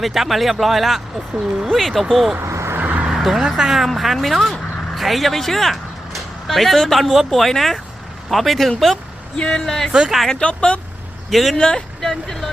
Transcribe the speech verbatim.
ไปจับมาเรียบร้อยแล้วโอ้โหตัวผู้ตัวละสามพันไหมน้องใครจะไปเชื่อไปซื้อตอนวัวป่วยนะพอไปถึงปุ๊บยืนเลยซื้อขายกันจบปุ๊บยืนเลยเดินขึ้นรถ